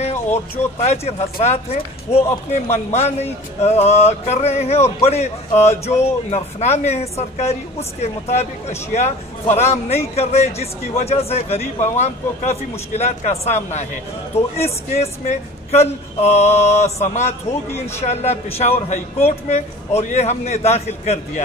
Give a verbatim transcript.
और जो ताजिर हजरात हैं वो अपने मनमानी कर रहे हैं और बड़े आ, जो नरखनामे हैं सरकारी उसके मुताबिक अशिया फराम नहीं कर रहे, जिसकी वजह से गरीब आवाम को काफ़ी मुश्किलात का सामना है। तो इस केस में कल आ, समाअत होगी इंशाअल्लाह पेशावर हाई कोर्ट में और ये हमने दाखिल कर दिया।